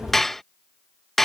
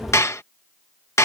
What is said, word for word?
(no speech)